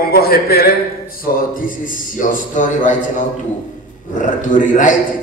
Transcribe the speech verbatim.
So this is your story right now to to rewrite it.